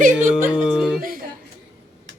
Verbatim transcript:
you.